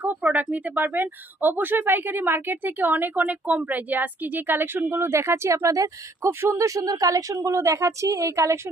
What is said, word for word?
থেকেও প্রোডাক্ট নিতে পারবেন। অবশ্যই পাইকারি মার্কেট থেকে অনেক অনেক কম প্রাইজে আজকে যে কালেকশনগুলো দেখাচ্ছি আপনাদের, খুব সুন্দর সুন্দর কালেকশনগুলো দেখাচ্ছি। এই কালেকশন